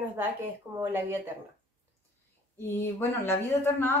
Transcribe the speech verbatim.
nos da, que es como la vida eterna. Y bueno, la vida eterna